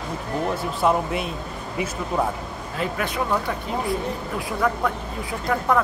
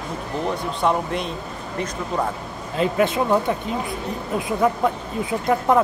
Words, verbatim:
muito boas e um salão bem, bem estruturado. É impressionante aqui, o senhor está de parabéns.